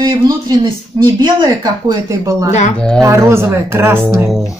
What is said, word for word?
И внутренность не белая, как у этой была, да. а розовая, красная. О.